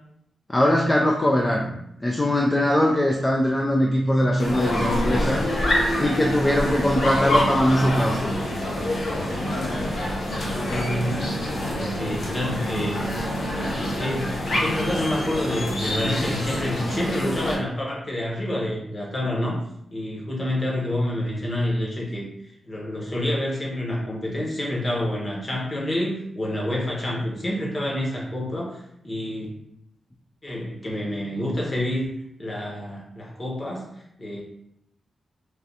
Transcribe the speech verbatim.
Ahora es Carlos Coverán. Es un entrenador que estaba entrenando en equipos de la segunda división inglesa y que tuvieron que contratarlo pagando su cláusula. Siempre lo llaman en la parte de arriba de la tabla, ¿no? Y justamente ahora que vos me mencionás el hecho de que lo, lo solía ver siempre en las competencias, siempre estaba o en la Champions League o en la UEFA Champions, siempre estaba en esa copa y eh, que me, me gusta seguir la, las copas. Eh,